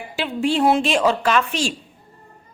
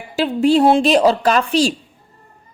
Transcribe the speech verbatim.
active भी होंगे और काफ़ी